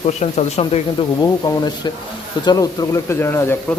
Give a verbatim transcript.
Question suggestion থেকে কিন্তু হুবহু কমন এসছে। তো চলো উত্তরগুলো একটু জেনে নেওয়া যাক।